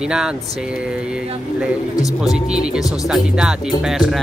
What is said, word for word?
Le, i dispositivi che sono stati dati per